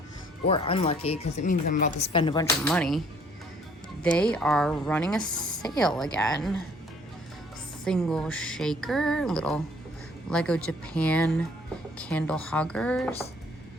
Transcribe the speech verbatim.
or unlucky because it means I'm about to spend a bunch of money. They are running a sale again. Single shaker, little Lego Japan candle huggers.